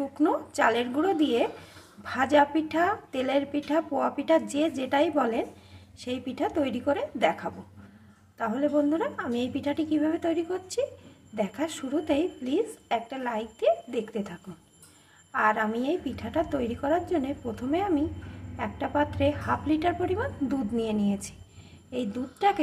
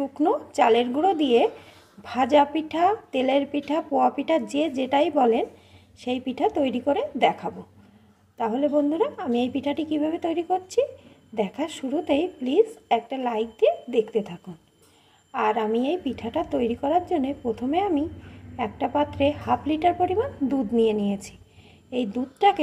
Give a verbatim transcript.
শুকনো চালের গুঁড়ো দিয়ে ভাজা পিঠা, তেলের পিঠা, পোয়া পিঠা যে যেটাই বলেন সেই পিঠা তৈরি করে দেখাবো। তাহলে বন্ধুরা আমি এই পিঠাটি কিভাবে তৈরি করছি দেখার শুরুতেই প্লিজ একটা লাইক দিয়ে দেখতে থাকুন। আর আমি এই পিঠাটা তৈরি করার জন্য প্রথমে আমি একটা পাত্রে হাফ লিটার পরিমাণ দুধ নিয়ে নিয়েছি। এই দুধটাকে